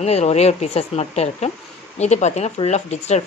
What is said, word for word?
இதில் ஒரே ஒரு பீசஸ் மட்டும் இருக்குது. இது பார்த்திங்கன்னா ஃபுல் ஆஃப் டிஜிட்டல்